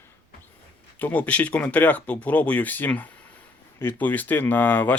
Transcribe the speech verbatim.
Тому пишіть в коментарях, попробую всім відповісти на ваші